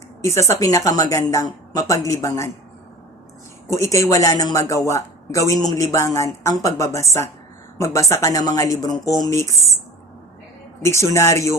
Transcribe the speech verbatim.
isa sa pinakamagandang mapaglibangan. Kung ikay wala nang magawa, gawin mong libangan ang pagbabasa. Magbasa ka ng mga librong comics, diksyonaryo,